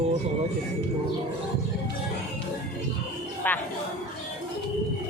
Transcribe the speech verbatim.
สองร้อยเจ็ดสิบไป